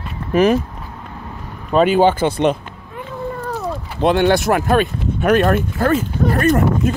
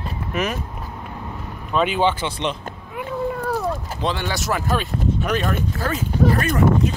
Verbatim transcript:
Hmm? Why do you walk so slow? I don't know. Well, then let's run. Hurry. Hurry, hurry, hurry, hurry, run. You